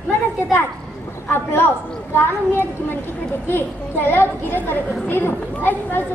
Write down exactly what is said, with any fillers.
Mana cetak, aplaus, karena dia cuma kita deki, kalau kita kalau kesini, ayo